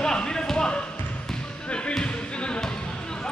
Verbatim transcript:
吧，明天走吧。